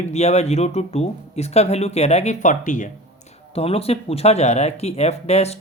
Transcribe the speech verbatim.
दिया हुआ है जीरो टू टू, इसका वैल्यू कह रहा है कि फोर्टी है। तो हम लोग से पूछा जा रहा है कि एफ डैश